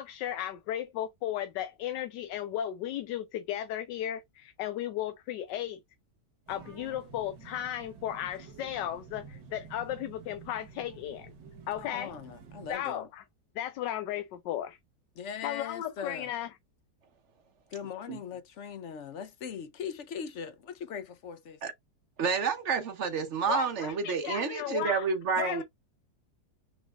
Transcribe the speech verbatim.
structure. I'm grateful for the energy and what we do together here. And we will create a beautiful time for ourselves that other people can partake in. Okay? Oh, I love so that. That's what I'm grateful for. Yes. Hello, Latrina. Good morning, Latrina. Let's see. Keisha, Keisha, what you grateful for, sis? Uh, baby, I'm grateful for this morning with the energy that we bring.